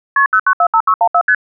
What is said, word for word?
(no speech)